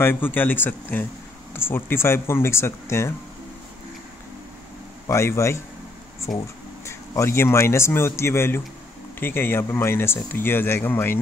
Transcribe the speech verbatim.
five को क्या लिख सकते हैं, तो फोर्टी फाइव को हम लिख सकते हैं पाई बाई फोर, और ये माइनस में होती है वैल्यू, ठीक है, यहाँ पे माइनस है तो ये हो जाएगा माइनस